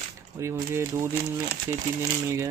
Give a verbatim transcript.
और ये मुझे दो दिन से तीन दिन मिल गया।